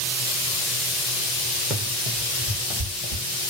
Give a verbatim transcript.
(no speech)